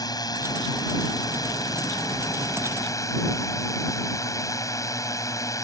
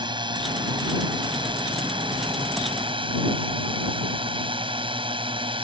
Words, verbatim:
(no speech)